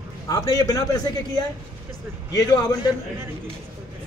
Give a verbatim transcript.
आपने ये बिना पैसे के किया है? ये जो आवंटन